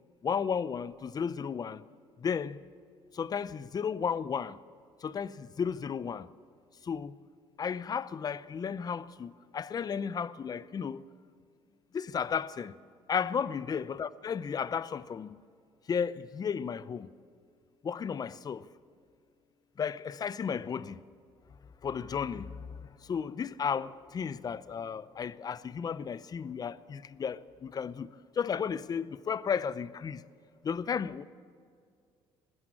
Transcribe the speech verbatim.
one one one to zero zero one, then sometimes it's zero one one, sometimes it's zero zero one. So I have to like learn how to I started learning how to like, you know, this is adapting. I have not been there, but I've started the adaptation from here here in my home, working on myself, like exercising my body for the journey. So these are things that uh, I, as a human being, I see we are easily we, are, we can do. Just like when they say the fuel price has increased. There was a time